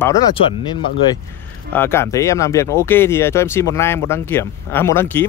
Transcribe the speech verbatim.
báo rất là chuẩn nên mọi người à, cảm thấy em làm việc nó ok thì cho em xin một like, một đăng kiểm, à, một đăng ký